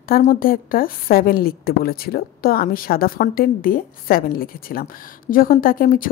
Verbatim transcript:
তার মধ্যে একটা সেভেন লিখতে বলেছিল, তো আমি সাদা ফন্টেন দিয়ে সেভেন লিখেছিলাম। যখন তাকে আমি